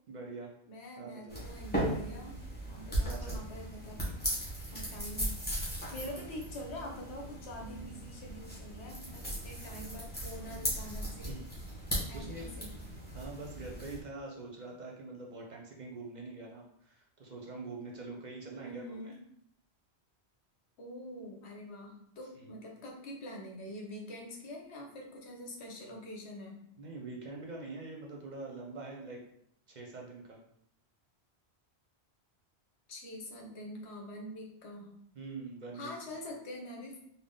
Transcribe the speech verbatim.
बढ़िया। मैं मैं मेरा तो ठीक चल रहा है, आप बताओ कुछ ज़्यादा बिजी शेड्यूल चल रहा है, इतने टाइम बाद फोन आ अचानक से कुछ नहीं। ऐसे। हाँ बस घर पे ही था, सोच रहा था कि मतलब बहुत टाइम से कहीं घूमने नहीं गया ना, तो सोच रहा हूँ घूमने चलूँ, कहीं चलना है क्या घूमने? हम्म। ओह अरे वाह। तो मतलब कब की प्लानिंग है, ये वीकेंड्स की है या फिर कुछ ऐसा स्पेशल ओकेजन है? नहीं वीकेंड का नहीं है ये, मतलब थोड़ा लंबा है, लाइक छः सात दिन का। छः सात दिन का, वन वीक का? हम्म वन हाँ वीक। चल सकते हैं, मैं भी